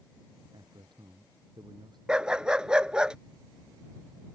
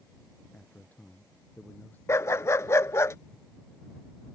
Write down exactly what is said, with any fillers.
After a time, there were no steps.